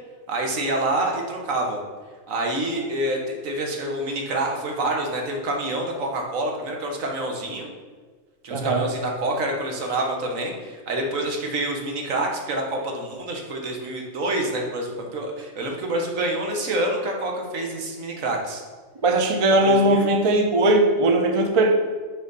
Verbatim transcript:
Aí você ia lá e trocava. Aí é, teve esse, o mini crack, foi vários, né? Teve o caminhão da Coca-Cola, primeiro que eram os caminhãozinhos. Tinha uns uhum. caminhãozinhos da Coca, era colecionável também. Aí depois acho que veio os mini cracks, porque era a Copa do Mundo, acho que foi em dois mil e dois, né? Que o Brasil campeão. Eu lembro que o Brasil ganhou nesse ano que a Coca fez esses mini cracks. Mas acho que ganhou em noventa e oito, ou noventa e oito